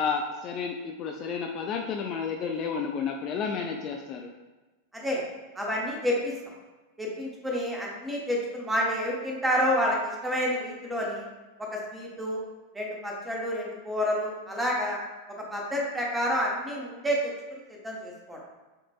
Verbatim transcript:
ఆహ్, సరైన ఇప్పుడు సరైన పదార్థాలు మన దగ్గర లేవనుకోండి. అప్పుడు ఎలా మేనేజ్ చేస్తారు? అదే. అవన్నీ తెప్పిస్తాం. తెప్పించుకొని అన్నీ తెచ్చుకొని వాళ్ళు ఏమి తింటారో వాళ్ళకిష్టమైన రీతిలోని ఒక స్వీటు, రెండు పచ్చళ్ళు, రెండు కూరలు అలాగా ఒక పద్ధతి ప్రకారం అన్నీ ముందే తెచ్చుకొని సిద్ధం చేసుకోవడం.